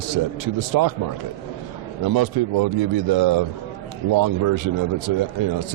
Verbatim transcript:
asset to the stock market. Now, most people will give you the long version of it. So, you know, it's